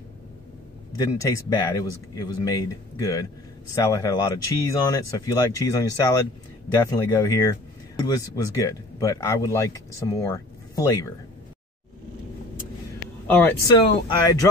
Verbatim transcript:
didn't taste bad. It was it was made good. Salad had a lot of cheese on it, so if you like cheese on your salad, definitely go here. Food was was good, but I would like some more flavor. All right, so I dropped